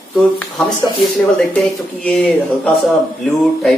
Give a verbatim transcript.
तो हम इसका पीएच लेवल देखते हैं, क्योंकि ये हल्का सा ब्लू टाइप